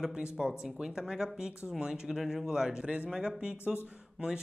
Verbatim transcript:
principal de cinquenta megapixels, uma lente grande angular de treze megapixels, uma lente